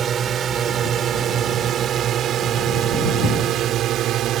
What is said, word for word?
(no speech)